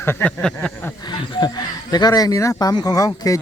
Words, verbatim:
แต่ก็แรงดีนะปั๊มของเขา เค